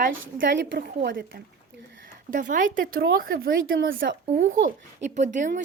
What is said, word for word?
далі проходите. Давайте трохи вийдемо за угол і подивимося,